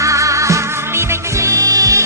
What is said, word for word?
(no speech)